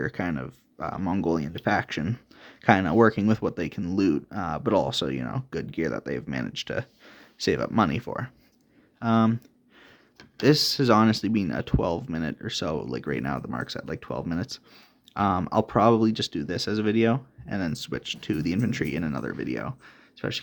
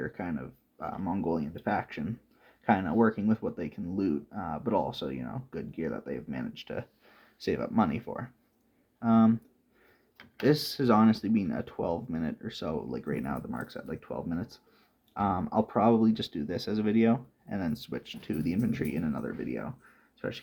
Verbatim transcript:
kind of uh, Mongolian faction, kind of working with what they can loot, uh, but also, you know, good gear that they've managed to save up money for. Um, this has honestly been a twelve minute or so. Like right now, the mark's at like twelve minutes. Um, I'll probably just do this as a video and then switch to the infantry in another video, especially